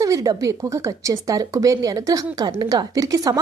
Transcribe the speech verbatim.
వీరి డబ్బు ఎక్కువగా ఖర్చు చేస్తారు. కుబేరుని అనుగ్రహం కారణంగా వీరికి సమా